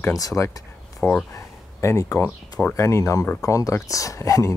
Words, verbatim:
You can select for any con for any number contacts, any